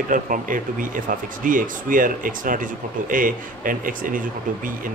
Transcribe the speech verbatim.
from A to B f of x dx, where x naught is equal to a and xn is equal to b in